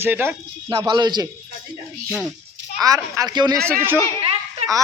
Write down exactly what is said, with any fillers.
সেটা না ভালো হয়েছে হুম আর আর কেউ নিয়ে এসছো কিছু